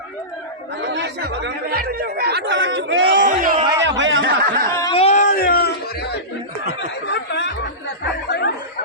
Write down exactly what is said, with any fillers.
ભાઈ